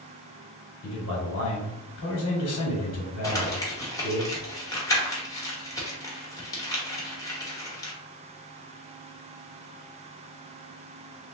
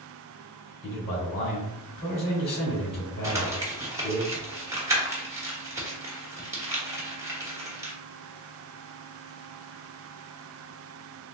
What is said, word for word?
Heated by the lion, Tarzan descended into the valley, which,